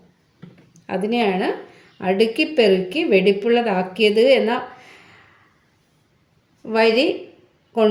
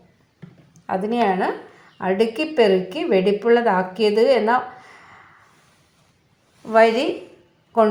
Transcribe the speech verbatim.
അതിനെയാണ് അടുക്കി പെറുക്കി വെടിപ്പുള്ളതാക്കിയത് എന്ന വരി